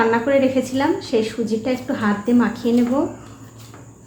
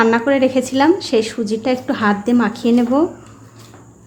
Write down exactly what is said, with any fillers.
রান্না করে রেখেছিলাম সেই সুজিটা একটু হাত দিয়ে মাখিয়ে নেব।